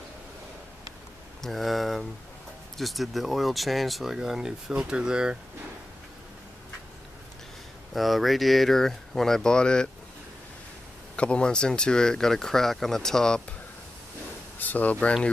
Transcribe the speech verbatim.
Um, just did the oil change, so I got a new filter there. Uh, radiator, when I bought it, a couple months into it, got a crack on the top, so brand new